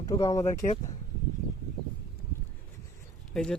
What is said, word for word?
টুকু আমাদের ক্ষেত, এই যে